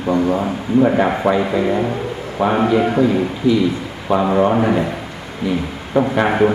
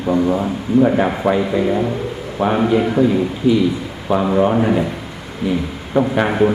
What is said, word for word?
ความร้อนเมื่อดับไฟไปแล้วความเย็นก็อยู่ที่ความร้อนนั่นแหละนี่ต้องการตัว